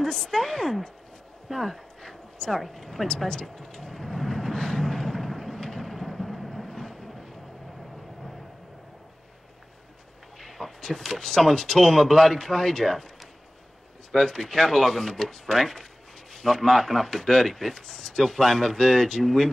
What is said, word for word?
understand. No. Sorry. Weren't supposed to. Oh, typical. Someone's torn my bloody page out. You're supposed to be cataloguing the books, Frank, not marking up the dirty bits. Still playing my Virgin Wimp.